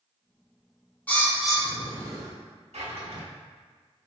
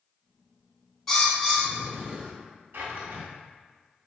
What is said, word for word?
(no speech)